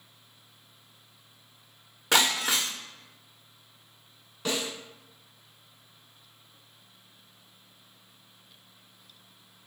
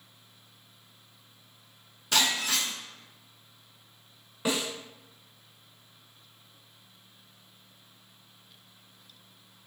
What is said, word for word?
(no speech)